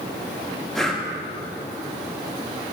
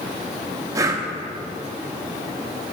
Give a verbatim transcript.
(no speech)